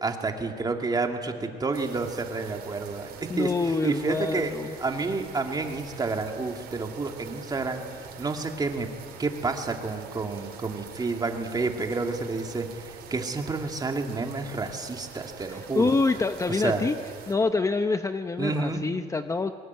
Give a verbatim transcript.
hasta aquí. Creo que ya mucho TikTok y lo cerré, de acuerdo. No, y fíjate hermano. que a mí, a mí en Instagram, uff, te lo juro, en Instagram no sé qué me qué pasa con, con, con mi feedback, mi F Y P, creo que se le dice, que siempre me salen memes racistas, te lo juro. Uy, ¿también o sea, a ti? No, también a mí me salen memes uh-huh. racistas, no.